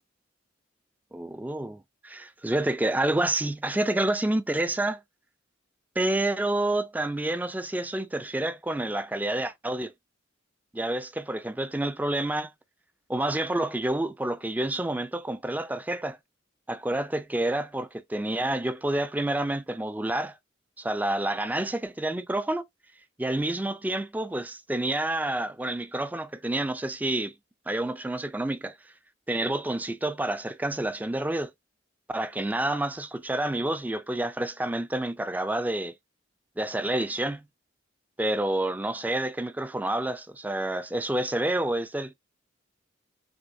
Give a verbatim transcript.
Uh, pues fíjate que algo así, ah, fíjate que algo así me interesa, pero también no sé si eso interfiere con la calidad de audio. Ya ves que, por ejemplo, tiene el problema, o más bien por lo que yo, por lo que yo en su momento compré la tarjeta. Acuérdate que era porque tenía, yo podía primeramente modular, o sea, la, la ganancia que tenía el micrófono, y al mismo tiempo, pues tenía, bueno, el micrófono que tenía, no sé si había una opción más económica, tenía el botoncito para hacer cancelación de ruido, para que nada más escuchara mi voz y yo pues ya frescamente me encargaba de, de hacer la edición. Pero no sé de qué micrófono hablas, o sea, ¿es U S B o es del?